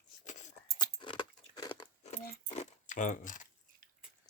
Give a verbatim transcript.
Ne? Ha.